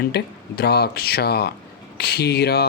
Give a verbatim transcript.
అంటే ద్రాక్ష. ఖీరా